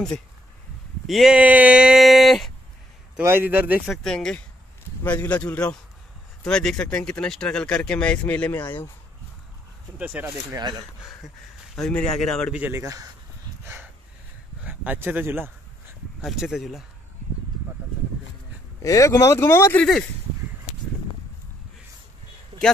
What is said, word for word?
से ये तो भाई इधर देख सकते हैं मैं झूला झूल रहा हूँ। तो भाई देख सकते हैं कितना स्ट्रगल करके मैं इस मेले में आया हूँ। दशहरा देखने आया था। अभी मेरे आगे रावण भी चलेगा। अच्छे से झूला, अच्छे से झूला। ए घुमा मत घुमा मत रितेश।